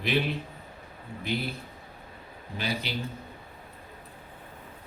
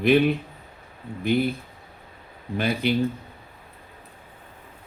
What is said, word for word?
will be making